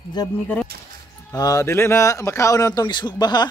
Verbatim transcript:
Job ni kare. Ah, dili na makaon na tong gisugba ha.